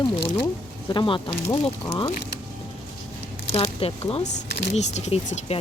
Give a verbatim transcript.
лимону з ароматом молока. Arte Class двісті тридцять п'ять